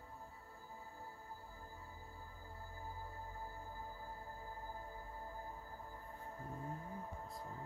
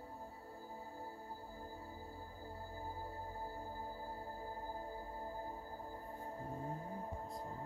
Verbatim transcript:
(no speech)